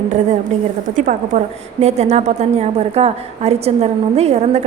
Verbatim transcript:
அப்படிங்கிறத பற்றி பார்க்க போகிறோம். நேற்று என்ன பார்த்தோன்னு ஞாபகம் இருக்கா? ஹரிச்சந்திரன் வந்து இறந்த